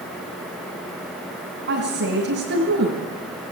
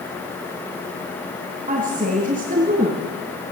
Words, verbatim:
Aceite este bun.